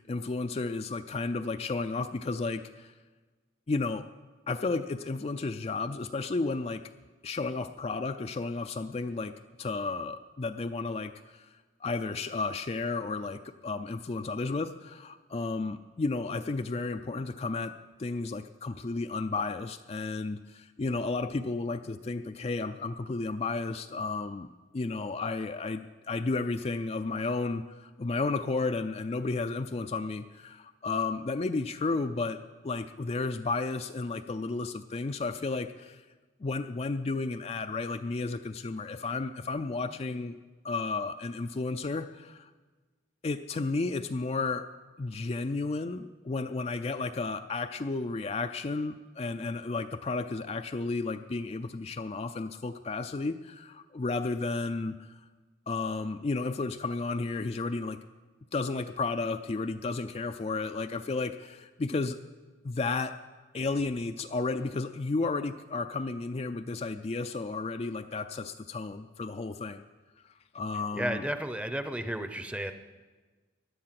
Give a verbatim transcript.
influencer is like kind of like showing off because like, you know, I feel like it's influencers' jobs, especially when like showing off product or showing off something like to that they want to like either sh- uh, share or like um, influence others with. Um, you know, I think it's very important to come at things like completely unbiased. And, you know, a lot of people would like to think like, hey, I'm, I'm completely unbiased. Um, you know, I, I, I do everything of my own, of my own accord and, and nobody has influence on me. Um, that may be true, but like there's bias in like the littlest of things. So I feel like when, when doing an ad, right? Like me as a consumer, if I'm, if I'm watching uh, an influencer, it, to me, it's more genuine when when I get like a actual reaction and and like the product is actually like being able to be shown off in its full capacity, rather than um you know influencer coming on here, he's already like doesn't like the product, he already doesn't care for it. Like I feel like because that alienates already, because you already are coming in here with this idea, so already like that sets the tone for the whole thing. um yeah I definitely I definitely hear what you're saying.